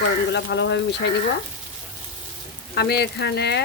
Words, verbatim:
ফোড়নগুলো ভালোভাবে মিশিয়ে নিব। আমি এখানে